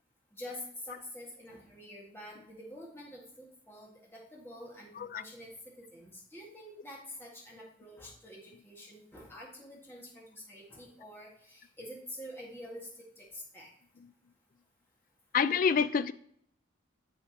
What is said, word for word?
just success in a career, but the development of thoughtful, adaptable, and compassionate citizens. Do you think that such an approach to education could actually transform society, or is it too idealistic to expect? I believe it could